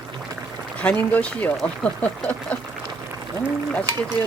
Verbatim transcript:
간인 것이요. 음, 맛있게 드세요.